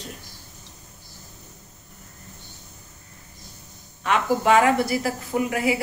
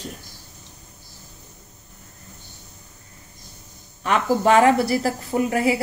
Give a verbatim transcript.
आपको बारह बजे तक फुल रहेगा।